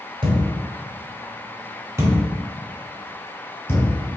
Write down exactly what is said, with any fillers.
(no speech)